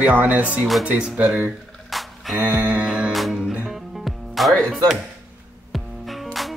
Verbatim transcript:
Be honest, see what tastes better. And alright, it's done.